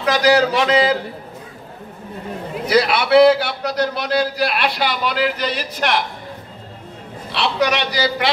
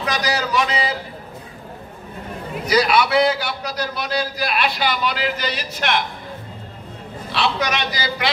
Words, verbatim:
আপনাদের মনের যে আবেগ, আপনাদের মনের যে আশা, মনের যে ইচ্ছা, আপনারা যে